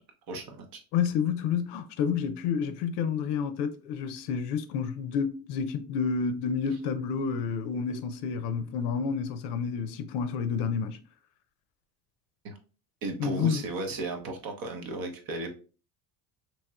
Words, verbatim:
Prochain match. Ouais, c'est vous, Toulouse? Je t'avoue que j'ai plus j'ai plus le calendrier en tête. Je sais juste qu'on joue deux équipes de de milieu de tableau, heu, où on est censé ram bon, normalement, on est censé ramener, heu, six points sur les deux derniers matchs. Et Donc pour vous, vous c'est ouais, c'est important quand même de récupérer les